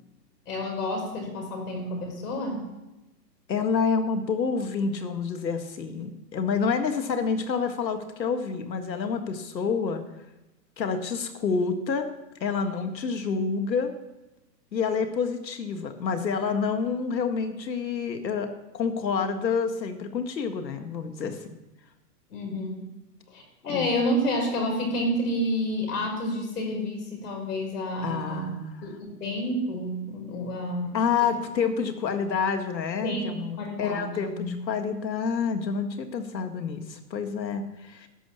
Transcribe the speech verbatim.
Ela gosta de passar um tempo com a pessoa? Ela é uma boa ouvinte, vamos dizer assim. É, mas não é necessariamente que ela vai falar o que tu quer ouvir, mas ela é uma pessoa que ela te escuta, ela não te julga e ela é positiva, mas ela não realmente eh, concorda sempre contigo, né? Vamos dizer assim. Uhum. É, eu não sei, acho que ela fica entre atos de serviço e talvez a, Ah, o, o tempo, o, a, ah, o tempo de qualidade, né? Que é, tempo de um- é o qualidade. tempo de qualidade. Eu não tinha pensado nisso. Pois é.